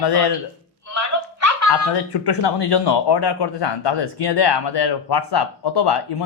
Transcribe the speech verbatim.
আমাদের আপনাদের ছোট্ট সোনামণির জন্য অর্ডার করতে চান তাহলে স্ক্রিনে দেয়া আমাদের হোয়াটসঅ্যাপ অথবা ইমো